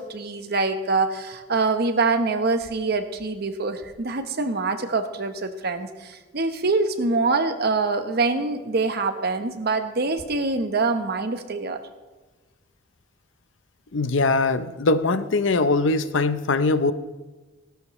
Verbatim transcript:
trees like uh, uh, we were never see a tree before. That's the magic of trips with friends. They feel small uh, when they happens, but they stay in the mind of the year. Yeah, the one thing I always find funny about